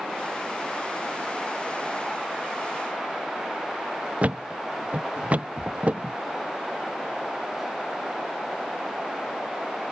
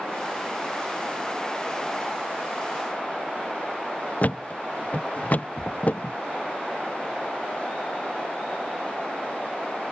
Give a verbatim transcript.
(no speech)